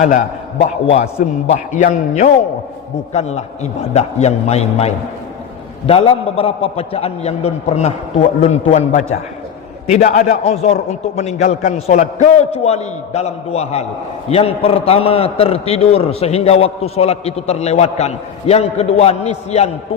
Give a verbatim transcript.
bahwa sembahyangnya bukanlah ibadah yang main-main. Dalam beberapa bacaan yang Lun pernah Lun tuan baca, tidak ada uzur untuk meninggalkan solat kecuali dalam dua hal. Yang pertama, tertidur sehingga waktu solat itu terlewatkan. Yang kedua, nisyan,